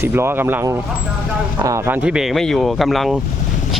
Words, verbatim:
สิบล้อกำลังอ่าคันที่เบรกไม่อยู่กำลัง